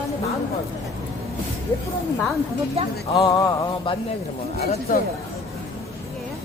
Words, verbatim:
몇 프로는 마흔 두 장? 어, 어, 어, 맞네, 그러면. 알았어.